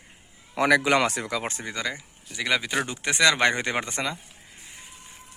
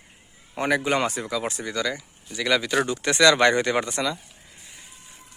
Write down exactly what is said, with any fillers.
অনেকগুলা মাছি পোকা পড়ছে ভিতরে, যেগুলা ভিতরে ঢুকতেছে আর বাইরে হইতে পারতেছে না।